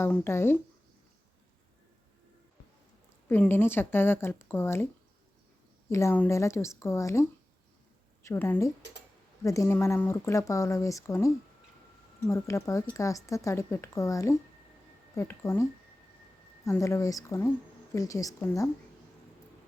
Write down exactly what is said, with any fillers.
ఉంటాయి. పిండిని చక్కగా కలుపుకోవాలి. ఇలా ఉండేలా చూసుకోవాలి. చూడండి, ఇప్పుడు దీన్ని మనం మురుకుల పావులో వేసుకొని మురుకుల పావుకి కాస్త తడి పెట్టుకోవాలి. పెట్టుకొని అందులో వేసుకొని ఫిల్ చేసుకుందాం.